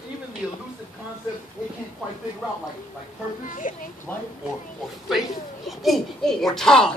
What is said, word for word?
even the elusive concepts they can't quite figure out, like like purpose, life, or or faith, ooh, ooh, or time.